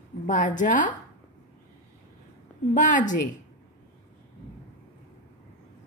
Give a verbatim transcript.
बाजा बाजे।